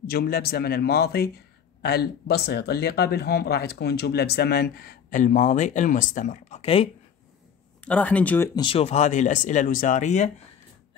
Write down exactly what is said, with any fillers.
جملة بزمن الماضي البسيط، اللي قبلهم راح تكون جملة بزمن الماضي المستمر. اوكي، راح نشوف هذه الأسئلة الوزارية